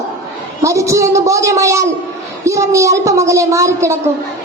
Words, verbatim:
മരിച്ചു എന്ന് ബോധ്യമായാൽ ഇറങ്ങി അല്പമകലെ മാറിക്കിടക്കും.